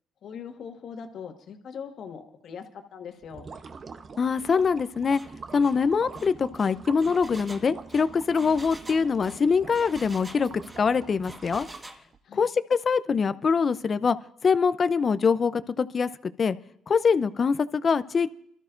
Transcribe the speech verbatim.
こういう方法だと追加情報も送りやすかったんですよ。ああ、そうなんですね。そのメモアプリとか生き物ログなどで記録する方法っていうのは市民科学でも広く使われていますよ。公式サイトにアップロードすれば専門家にも情報が届きやすくて、個人の観察が地域